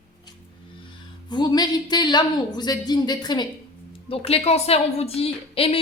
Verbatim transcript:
Vous méritez l'amour, vous êtes digne d'être aimé. Donc les cancers, on vous dit aimez